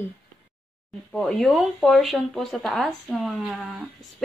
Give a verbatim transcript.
po yung portion po sa taas ng mga